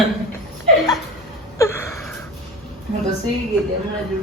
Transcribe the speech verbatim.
હું તો સીવી ગઈ હતી હમણાં જ